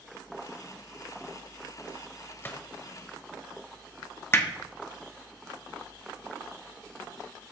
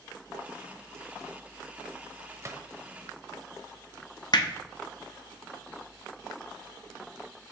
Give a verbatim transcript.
(no speech)